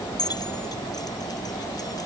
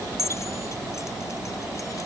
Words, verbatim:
(no speech)